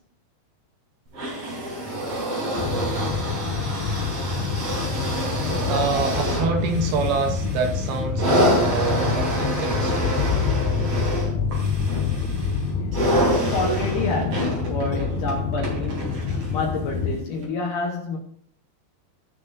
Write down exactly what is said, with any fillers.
Uh, floating solas, that sounds like uh, something chemistry. It already happening. For example, in Madhya Pradesh, India has